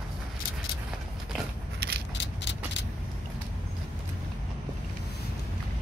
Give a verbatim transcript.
(no speech)